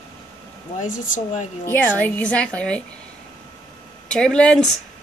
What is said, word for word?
Why is it so laggy? Like yeah, like exactly, right? Turbulence!